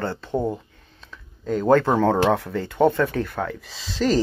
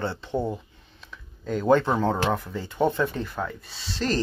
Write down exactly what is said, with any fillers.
to pull a wiper motor off of a twelve fifty-five C.